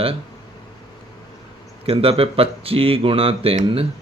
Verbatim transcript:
ਕਹਿੰਦਾ ਪਿਆ ਪੱਚੀ ਗੁਣਾ ਤਿੰਨ